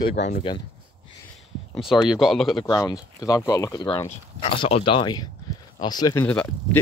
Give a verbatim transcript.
at the ground again. I'm sorry, you've got to look at the ground, because I've got to look at the ground. Else I'll die. I'll slip into that dip.